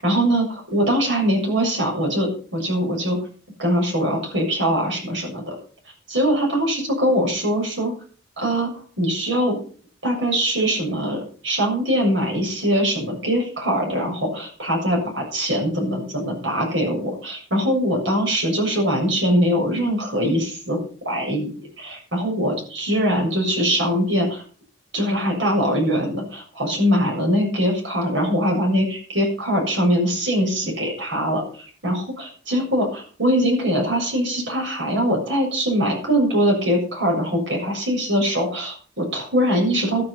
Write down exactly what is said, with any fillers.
然后呢，我当时还没多想，我就我就我就跟他说我要退票啊什么什么的。结果他当时就跟我说说，呃，你需要大概去什么商店买一些什么 gift card，然后他再把钱怎么怎么打给我。然后我当时就是完全没有任何一丝怀疑，然后我居然就去商店，就是还大老远的跑去买了那 gift card，然后我还把那 gift card 上面的信息给他了。然后结果我已经给了他信息，他还要我再去买更多的 gift card，然后给他信息的时候，我突然意识到